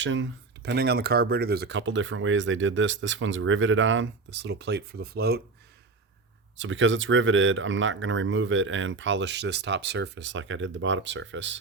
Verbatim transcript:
Depending on the carburetor, there's a couple different ways they did this. This one's riveted on, this little plate for the float. So because it's riveted, I'm not going to remove it and polish this top surface like I did the bottom surface.